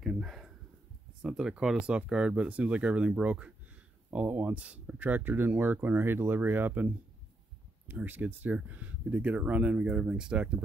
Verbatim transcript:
And it's not that it caught us off guard, but it seems like everything broke all at once. Our tractor didn't work when our hay delivery happened, our skid steer. We did get it running, we got everything stacked and